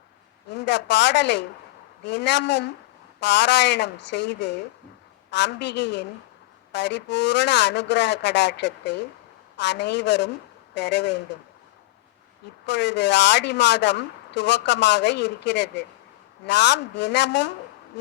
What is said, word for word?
இந்த பாடலை தினமும் பாராயணம் செய்து அம்பிகையின் பரிபூர்ண அனுகிரக கடாட்சத்தை அனைவரும் பெற வேண்டும். இப்பொழுது ஆடி மாதம் துவக்கமாக இருக்கிறது. நாம் தினமும்